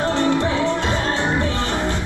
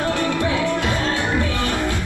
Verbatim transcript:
(no speech)